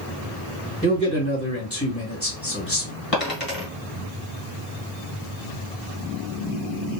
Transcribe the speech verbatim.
He'll get another in two minutes, so to speak.